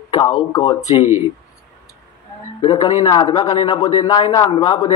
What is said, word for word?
九個字. Pero kanina, diba? Kanina po din, nine lang, diba?